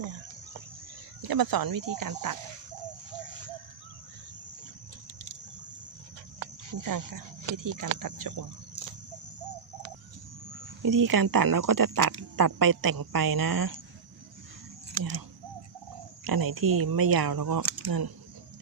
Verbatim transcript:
จะมาสอนวิธีการตัดนี่ค่ะวิธีการตัดชะอมวิธีการตัดเราก็จะตัดตัดไปแต่งไปนะเนี่ยอันไหนที่ไม่ยาวเราก็นั่น